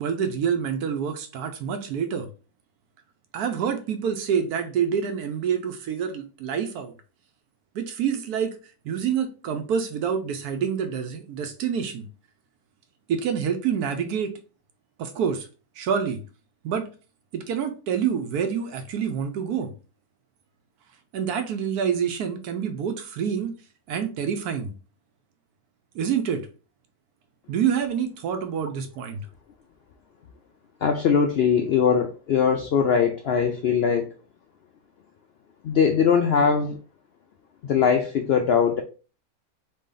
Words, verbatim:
while the real mental work starts much later. I've heard people say that they did an M B A to figure life out, which feels like using a compass without deciding the des- destination. It can help you navigate, of course, surely, but it cannot tell you where you actually want to go. And that realization can be both freeing and terrifying, isn't it? Do you have any thought about this point? Absolutely, you're you're so right. I feel like they, they don't have the life figured out